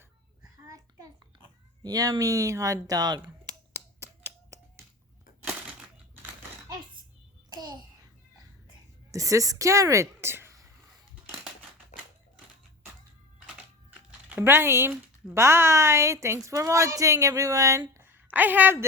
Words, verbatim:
Yummy hot dog. This is carrot. Ibrahim, bye. Thanks for watching, everyone. I have this.